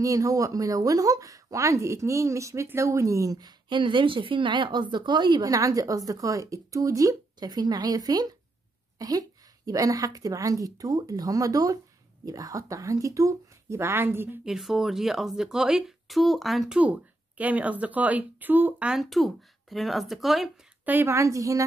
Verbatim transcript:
اتنين هو ملونهم وعندي اتنين مش متلونين. هنا زي ما شايفين معايا اصدقائي، يبقى انا عندي اصدقائي التو دي شايفين معايا فين اهي، يبقى انا هكتب عندي التو اللي هم دول، يبقى هحط عندي تو، يبقى عندي الفور دي اصدقائي تو and تو. كام يا اصدقائي؟ تو and تو. تمام يا اصدقائي. طيب عندي هنا